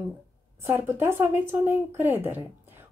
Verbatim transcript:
S-ar putea să aveți o neîncredere.